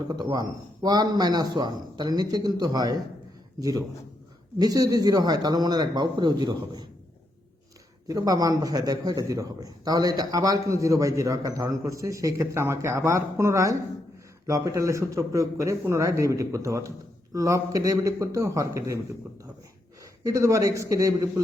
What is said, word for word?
কত one one minus one, তাহলে নিচে কিন্তু হয় জিরো। নিচে যদি জিরো হয় তাহলে মনে রাখবা উপরেও জিরো হবে, জিরো বা মান বসায় দেখো এটা জিরো হবে। তাহলে এটা আবার কিন্তু জিরো বাই জিরো আকার ধারণ করছে। সেই ক্ষেত্রে আমাকে আবার পুনরায় লপিটালের সূত্র প্রয়োগ করে পুনরায় ডেরিভেটিভ করতে হবে, অর্থাৎ লবকে ডেরিভেটিভ করতে হবে, হরকে ডেরিভেটিভ করতে হবে। এটা তো আবার এক্সকে ডেরিভেটিভ